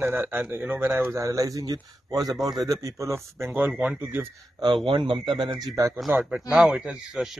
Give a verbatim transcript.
and, and you know, when I was analyzing it, was about whether people of Bengal want to give uh, want Mamata Banerjee back or not. But mm. now it has uh, shifted.